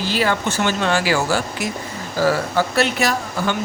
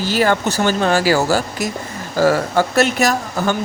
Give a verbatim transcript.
ये आपको समझ में आ गया होगा कि अक्ल क्या हम